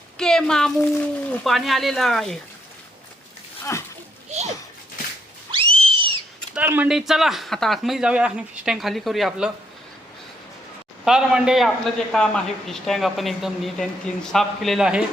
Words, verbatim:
के मामू पाणी आलेलं आहे. तर मंडळी चला आता आतमध्ये जाऊया आणि फिश टँक खाली करूया आपलं. तर मंडळी आपलं जे काम आहे फिश टँक आपण एकदम नीट अँड क्लीन साफ केलेलं आहे.